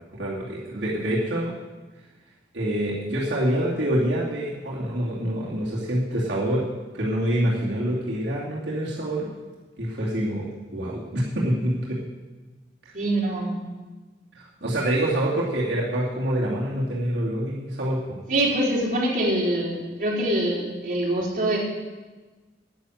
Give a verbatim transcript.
Claro, eh, de de hecho, eh, yo sabía la teoría de: "Oh, no no no no se siente sabor", pero no me iba a imaginar lo que era no tener sabor, y fue así como, guau. O sea, te digo sabor porque, eh, va como de la mano no tener olor y sabor, po. Sí, pues se supone que el creo que el el gusto